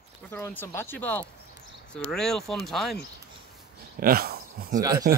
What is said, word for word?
We're throwing some bocce ball. It's a real fun time. Yeah.